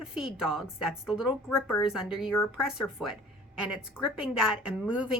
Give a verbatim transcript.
the feed dogs. That's the little grippers under your oppressor foot. And it's gripping that and moving